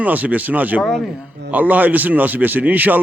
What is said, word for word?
nasip etsin hacım. Allah hayırlısını nasip etsin. İnşallah.